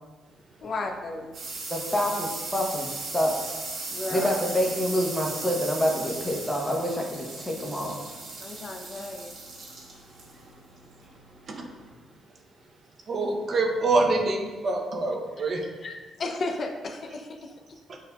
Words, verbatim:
Why, baby? The Falcons fucking suck. Girl. They're about to make me lose my slip and I'm about to get pissed off. I wish I could just take them off. I'm trying to tell you. Oh, good morning, Papa.